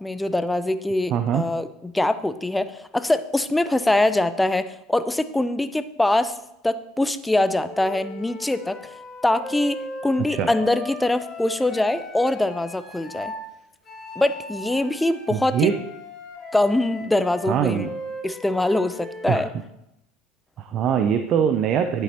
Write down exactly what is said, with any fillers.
में जो दरवाजे की हाँ हाँ। गैप होती है, अक्सर उसमें फंसाया जाता है और उसे कुंडी के पास तक पुश किया जाता है, नीचे तक, ताकि कुंडी अच्छा। अंदर की तरफ पुश हो जाए और दरवाजा खुल जाए। बट ये भी बहुत ही ये कम दरवाजों हाँ ये में इस्तेमाल हो सकता है। हाँ ये तो नया तरीका